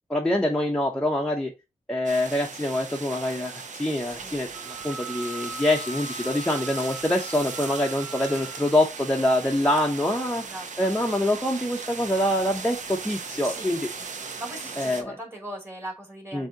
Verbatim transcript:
Probabilmente noi no, però magari, ehm, ragazzini come hai detto tu, magari ragazzini, ragazzine appunto di dieci, undici, dodici anni vedono queste persone e poi magari, non so, vedono il prodotto del dell'anno: "Ah, ehm, Esatto. mamma me lo compri questa cosa? L'ha l'ha detto tizio." Sì, Quindi, ma poi è successo con ehm tante cose, la cosa di lei Mh.